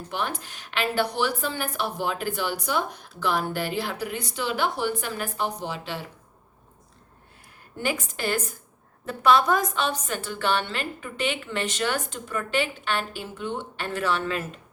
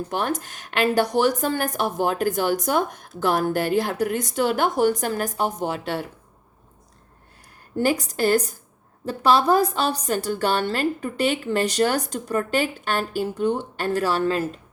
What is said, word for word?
ponds, and the wholesomeness of water is also gone there. You have to restore the wholesomeness of water. Next is the powers of central government to take measures to protect and improve environment.